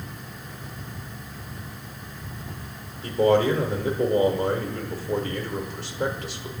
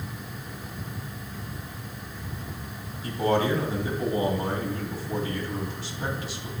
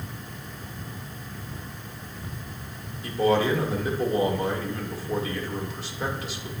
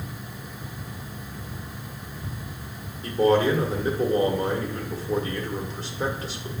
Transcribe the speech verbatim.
He bought in on the Nipawau mine even before the interim prospectus was